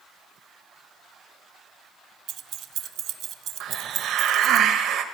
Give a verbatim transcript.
(no speech)